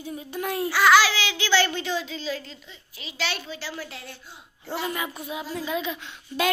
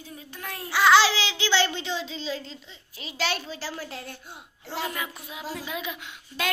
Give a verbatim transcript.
इतना ही अरे भाई वीडियो सीधा ही फोटा मत है। मैं आपको अपने घर का